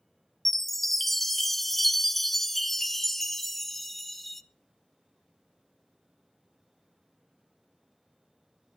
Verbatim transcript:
(no speech)